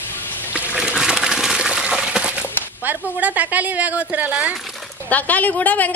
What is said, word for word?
பருப்பு கூட தக்காளி வேக வச்சிரலாம். தக்காளி கூட வெங்காயம்